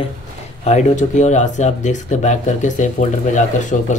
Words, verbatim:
hide हो चुकी है और यहाँ से आप देख सकते हैं बैक करके सेव फोल्डर पे जाकर शो कर